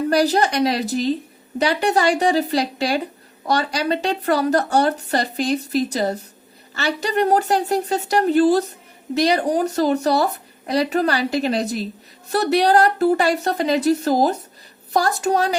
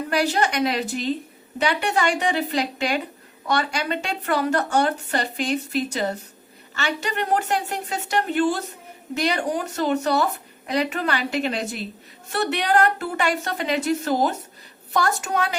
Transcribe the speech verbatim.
measure energy that is either reflected or emitted from the Earth's surface features. Active remote sensing systems use their own source of electromagnetic energy. So there are two types of energy source. First one